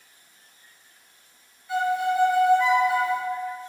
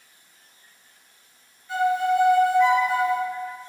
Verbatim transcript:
(no speech)